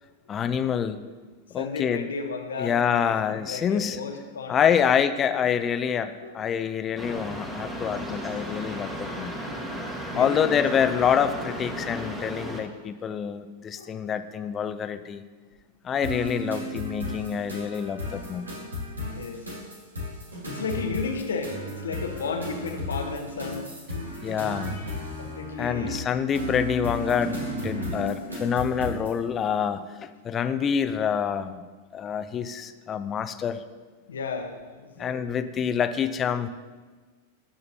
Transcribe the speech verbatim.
Animal. Okay. Yeah. Since I I ca- I really I really wa- have to admit I really love that movie. Although there were a lot of critics and telling like people this thing that thing vulgarity. I really love the making. I really love that movie. Yeah. And Sandeep Reddy Vanga did a phenomenal role. Uh, Ranveer, uh, uh, he's a master, and with the Lucky Charm.